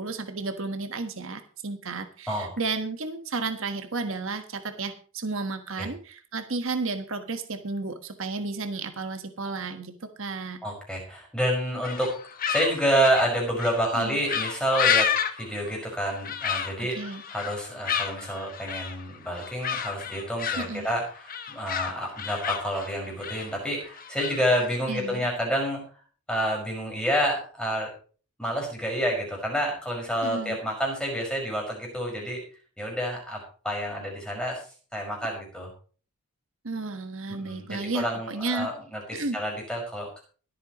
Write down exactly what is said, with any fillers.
puluh sampai tiga puluh menit aja, singkat. Oh. Dan mungkin saran terakhirku adalah catat ya, semua makan, Oke. latihan, dan progres tiap minggu supaya bisa nih evaluasi pola gitu, Kak. Oke, dan untuk saya juga ada beberapa Mhm. kali misal lihat video gitu kan, eee, jadi Oke. harus, eee, kalau misal pengen bulking harus dihitung Mhm. kira-kira, eee, a berapa kalori yang dibutuhin. Tapi saya juga bingung Iya. ngitungnya, kadang, eee, bingung iya, eee, males juga iya gitu. Karena kalau misal Mhm. tiap makan saya biasanya di warteg gitu, jadi ya udah apa yang ada di sana saya makan gitu. Oalah, Mhm, baiklah. jadi Iya kurang, pokoknya eee, ngerti mhm. secara detail kalau